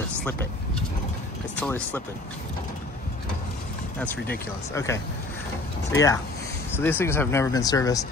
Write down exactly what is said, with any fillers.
Slip it. It's totally slipping. That's ridiculous. Okay. So yeah. So these things have never been serviced.